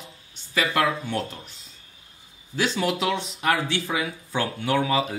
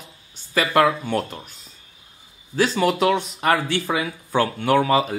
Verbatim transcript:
stepper motors. These motors are different from normal